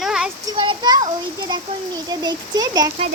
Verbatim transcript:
হাসছি বলে তো ওই যে দেখো মেয়েটা দেখছে দেখা